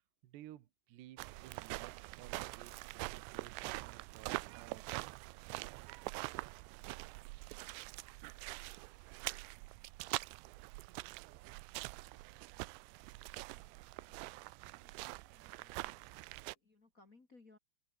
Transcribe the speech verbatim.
Do you believe in luck or faith in situational personality? So, you know, coming to your